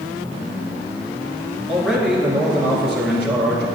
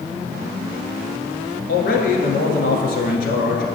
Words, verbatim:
Already, the Northern officer in charge